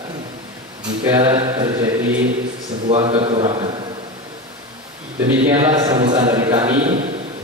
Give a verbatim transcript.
jika terjadi sebuah kekurangan. Demikianlah sambutan dari kami.